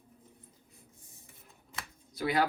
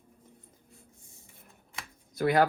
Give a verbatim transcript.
So we have